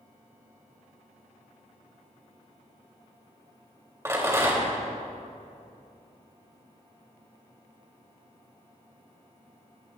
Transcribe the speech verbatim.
(no speech)